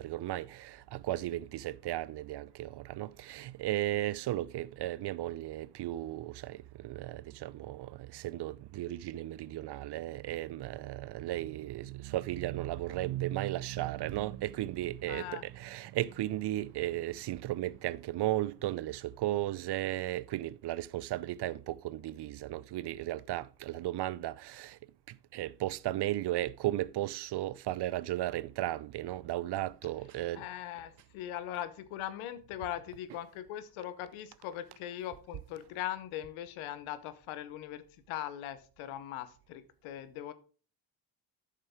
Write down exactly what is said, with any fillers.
perché ormai ha quasi ventisette anni ed è anche ora, no? Eh, solo che eh, mia moglie è più, sai, eh, diciamo, essendo di origine meridionale, eh, lei, sua figlia non la vorrebbe mai lasciare, no? E quindi, eh, ah. e quindi eh, si intromette anche molto nelle sue cose, quindi la responsabilità è un po' condivisa, no? Quindi in realtà la domanda eh, posta meglio è come posso farle ragionare entrambi, no? Da un lato... Eh, eh, sì, allora sicuramente, guarda, ti dico, anche questo lo capisco perché io appunto il grande invece è andato a fare l'università all'estero, a Maastricht, e devo